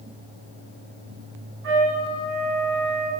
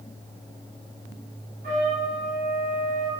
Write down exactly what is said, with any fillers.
(no speech)